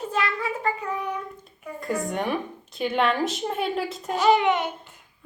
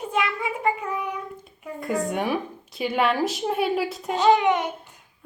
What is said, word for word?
Kızım hadi bakalım. Kızım. Kızın kirlenmiş mi Hello Kitty? Evet.